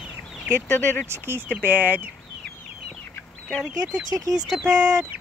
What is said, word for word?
Get the little chickies to bed. Gotta get the chickies to bed.